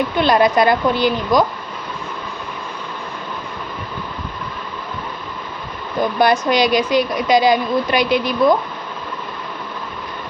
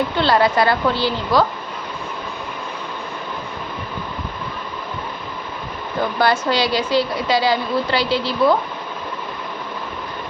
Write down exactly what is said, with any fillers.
একটু লাড়াচাড়া করিয়ে নিব। তো বাস হয়ে গেছে, এটারে আমি উতরাইতে দিব।